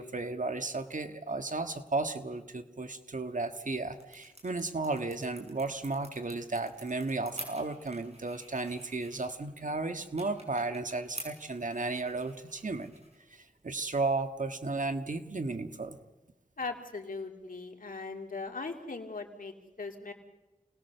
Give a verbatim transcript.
afraid, but it's okay. It's also possible to push through that fear, even in small ways. And what's remarkable is that the memory of overcoming those tiny fears often carries more pride and satisfaction than any adult achievement. It's raw, personal, and deeply meaningful. Absolutely. And uh, I think what makes those